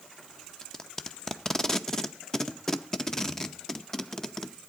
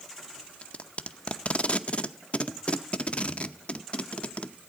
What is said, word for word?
(no speech)